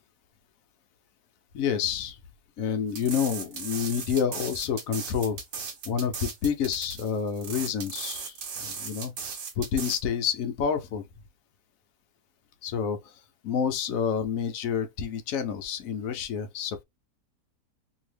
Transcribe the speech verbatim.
Yes, and you know, media also control one of the biggest uh, reasons. You know, Putin stays in powerful. So most uh, major T V channels in Russia support